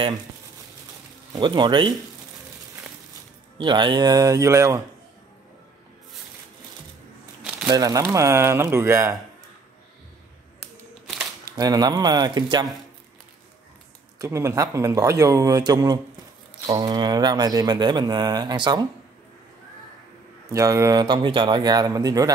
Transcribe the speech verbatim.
em, một ít ngò rí với lại uh, dưa leo. Đây là nấm uh, nấm đùi gà. Đây là nấm uh, kim châm. Chút nữa mình hấp mình bỏ vô chung luôn. Còn rau này thì mình để mình uh, ăn sống. Giờ trong khi chờ đợi gà thì mình đi rửa rau.